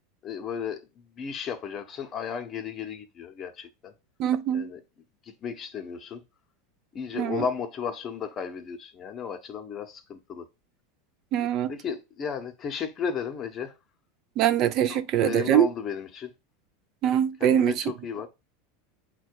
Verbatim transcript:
E, böyle bir iş yapacaksın, ayağın geri geri gidiyor gerçekten. Hı hı. Yani gitmek istemiyorsun. İyice Evet. olan motivasyonu da kaybediyorsun yani. O açıdan biraz sıkıntılı. Evet. Peki yani teşekkür ederim Ece. Ben de teşekkür Verimli ederim. oldu benim için. Ha, benim Kendine için. çok iyi bak.